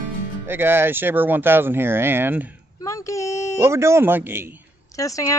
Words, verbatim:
Hey guys, Shaber one thousand here, and Monkey. What we doing, Monkey? Testing out